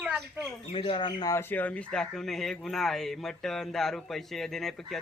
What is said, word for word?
उमेदवारांना अशी आमिष दाखवणे हे गुन्हा आहे. मटण दारू पैसे देण्यापेक्षा